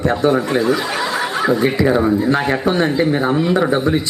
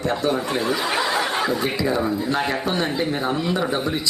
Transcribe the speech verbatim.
అర్థం అట్లేదు గట్టిగా రవండి. నాకు ఎట్టుందంటే మీరు అందరూ డబ్బులు ఇచ్చి